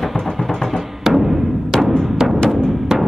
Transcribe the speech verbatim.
(no speech)